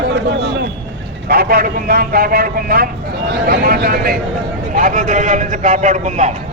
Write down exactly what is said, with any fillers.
కాపాడుకుందాం కాపాడుకుందాం సమాజాన్ని మాదక ద్రవ్యాల నుంచి కాపాడుకుందాం.